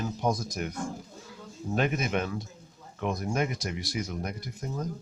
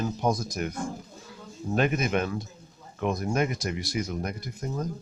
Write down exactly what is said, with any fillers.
in positive. Negative end goes in negative. You see the negative thing there?